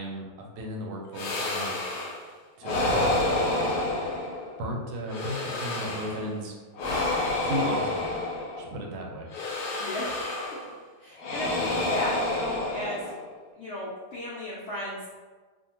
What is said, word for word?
I've been in the workforce to burnt uh, movements. Just put it that way. Yeah. And I think that, you know, as, you know, family and friends,